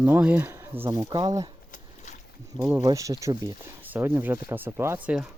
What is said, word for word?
Ноги замокали, було вище чобіт. Сьогодні вже така ситуація,